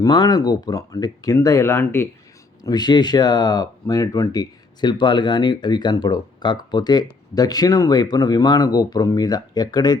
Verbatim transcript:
విమాన గోపురం అంటే కింద ఎలాంటి విశేషమైనటువంటి శిల్పాలు కానీ అవి కనపడవు. కాకపోతే దక్షిణం వైపున విమాన గోపురం మీద ఎక్కడైతే